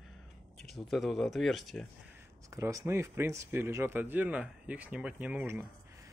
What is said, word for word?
через вот это вот отверстие. Скоростные, в принципе, лежат отдельно, их снимать не нужно.